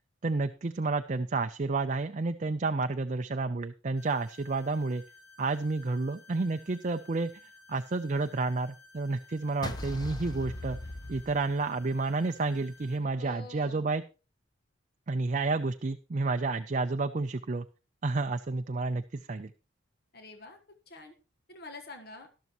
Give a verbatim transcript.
तर नक्कीच मला त्यांचा आशीर्वाद आहे आणि त्यांच्या मार्गदर्शनामुळे, त्यांच्या आशीर्वादामुळे आज मी घडलो आणि नक्कीच अ, पुढे असंच घडत राहणार. तर नक्कीच मला वाटतंय मी ही गोष्ट इतरांना अभिमानाने सांगेल, की हे माझे आजी-आजोबा आहेत आणि ह्या-ह्या गोष्टी मी माझ्या आजी-आजोबांकडून शिकलो. असं मी तुम्हाला नक्कीच सांगेल. अरे वाह! खूप छान. तर मला सांगा,